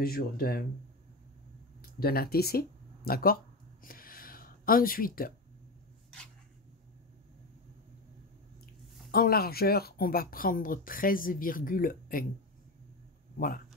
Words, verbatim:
mesure d'un d'un A T C, d'accord? Ensuite, en largeur, on va prendre treize virgule un. Voilà.